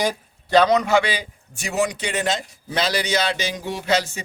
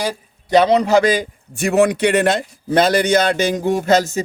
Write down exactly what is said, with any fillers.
কেমনভাবে জীবন কেড়ে নেয় ম্যালেরিয়া, ডেঙ্গু, ফ্যালসি